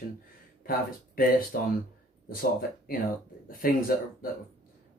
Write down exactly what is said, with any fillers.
part of it's based on the sort of, you know, the things that are, that